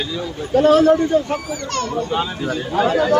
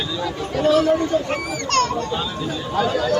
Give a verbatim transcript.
चलो